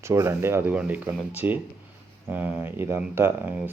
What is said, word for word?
చూడండి అదిగోండి ఇక్కడ నుంచి ఇదంతా